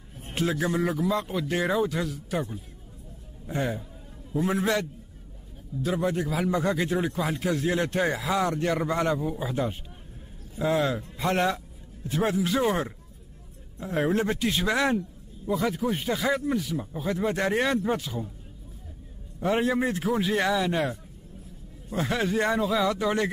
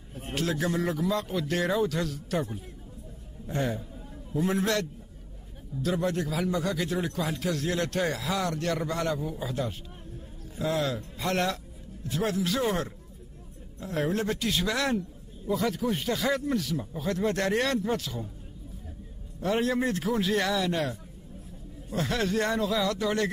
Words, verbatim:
تلقم اللقمه وديرها وتهز تاكل. اه ومن بعد الضربه هذيك بحال الماكا كيديروا لك واحد الكاس ديال اتاي حار ديال أربعة آلاف وأحد عشر. اه بحالها تبات مزوهر. اه ولا باتي شبعان واخا تكون شتا خيط من السما، واخا تبات عريان تبات سخون. راه ملي تكون جيعان جيعان وغيحطوا عليك